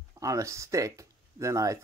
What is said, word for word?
on a stick than I